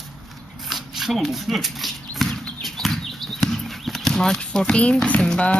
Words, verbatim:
Come on, look. March fourteenth, Simba.